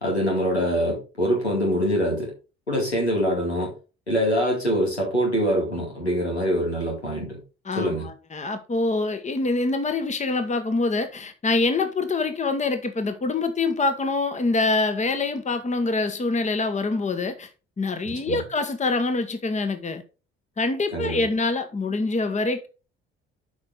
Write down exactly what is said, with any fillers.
அது நம்மளோட பொறுப்பு வந்து முடிஞ்சிராது. கூட சேர்ந்து விளையாடணும். இல்ல ஏதாச்சும் ஒரு சப்போர்ட்டிவா இருக்கணும். அப்படிங்கிற மாரி ஒரு நல்ல பாயிண்ட். சொல்லுங்க. ஆமாங்க. அப்போ இந்த இந்த மாரி விஷயங்கள பார்க்கும்போது, நான் என்ன பொறுத்தவரைக்கும் வந்து எனக்கு இப்ப இந்த குடும்பத்தையும் பார்க்கணும், இந்த வேலையும் பார்க்கணுங்கிற சூழ்நிலைலாம் வரும்போது, நெறைய நிச்சயமா. காசு தராங்கன்னு வச்சுக்கோங்க எனக்கு. கண்டிப்பா கண்டிப்பா. என்னால முடிஞ்ச வரை